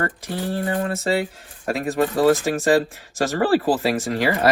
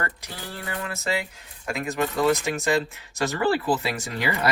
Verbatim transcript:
thirteen, I want to say. I think is what the listing said. So some really cool things in here. I